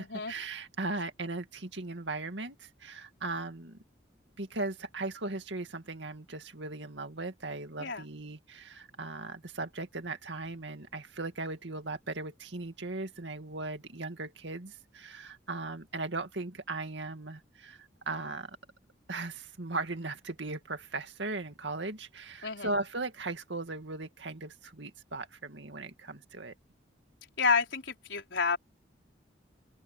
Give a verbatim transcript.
Mhm. uh, in a teaching environment. Um, because high school history is something I'm just really in love with. I love Yeah. the uh, the subject in that time, and I feel like I would do a lot better with teenagers than I would younger kids. Um, and I don't think I am uh, smart enough to be a professor in college. So Mhm. I feel like high school is a really kind of sweet spot for me when it comes to it. Yeah, I think if you have